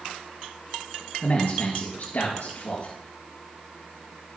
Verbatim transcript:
The man's fancy was doubtless at fault.